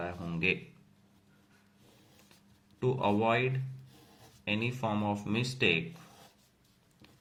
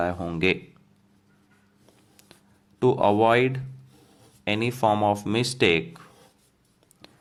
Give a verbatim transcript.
होंगे। To avoid any form of mistake